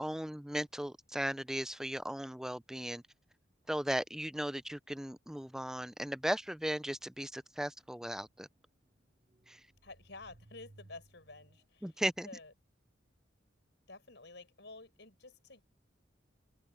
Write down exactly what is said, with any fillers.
own mental sanity, it's for your own well-being so that you know that you can move on. And the best revenge is to be successful without them. That yeah, that is the best revenge. To definitely like well, and just to